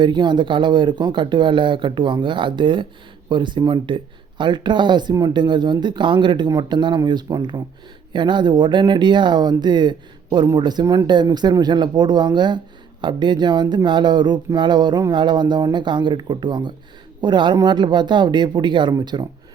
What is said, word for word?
வரைக்கும் அந்த கலவை இருக்கும், கட்டு வேலை கட்டுவாங்க. அது ஒரு சிமெண்ட்டு. அல்ட்ரா சிமெண்ட்டுங்கிறது வந்து காங்கிரீட்டுக்கு மட்டும்தான் நம்ம யூஸ் பண்ணுறோம். ஏன்னா அது உடனடியாக வந்து ஒரு மூட்டை சிமெண்ட்டை மிக்சர் மிஷினில் போடுவாங்க, அப்படியே வந்து மேலே ரூப் மேலே வரும், மேலே வந்தவொடனே காங்கிரீட் கொட்டுவாங்க. ஒரு அரை மணி நேரத்தில் பார்த்தா அப்படியே பிடிக்க ஆரம்பிச்சிடும்.